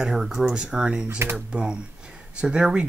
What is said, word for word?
Her gross earnings there, boom. So there we